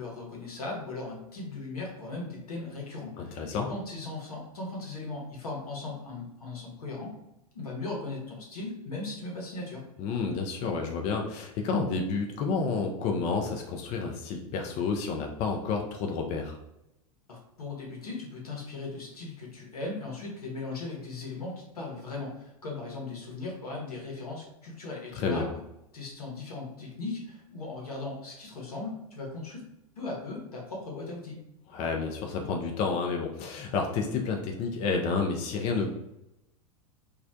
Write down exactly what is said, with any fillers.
reconnaissables ou alors un type de lumière pour même des thèmes récurrents. Et Intéressant. quand ces enfants tant quand ces éléments ils forment ensemble un un ensemble cohérent, on va mieux reconnaître ton style, même si tu mets pas de signature. Mmh, bien sûr, ouais, je vois bien. Et quand on débute, comment on commence à se construire un style perso si on n'a pas encore trop de repères? Alors, pour débuter, tu peux t'inspirer de styles que tu aimes et ensuite les mélanger avec des éléments qui te parlent vraiment, comme par exemple des souvenirs ou même des références culturelles. Et tu Très verras bien. qu'en testant différentes techniques ou en regardant ce qui te ressemble, tu vas construire peu à peu ta propre boîte à outils. Ouais, bien sûr, ça prend du temps, hein, mais bon. Alors, tester plein de techniques aide, hein, mais si rien ne